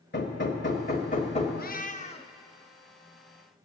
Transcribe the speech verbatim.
(no speech)